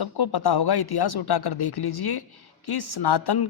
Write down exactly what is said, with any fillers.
सबको पता होगा, इतिहास उठाकर देख लीजिए कि सनातन